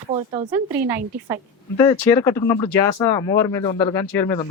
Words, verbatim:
Four thousand three ninety five. అంటే చీర కట్టుకున్నప్పుడు జాస అమ్మవారి మీద ఉండాలి కానీ చీర మీద